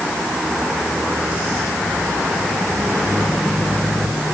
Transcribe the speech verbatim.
(no speech)